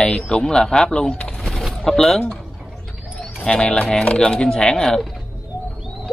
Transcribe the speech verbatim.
Này cũng là Pháp luôn, Pháp lớn. Hàng này là hàng gần sinh sản à.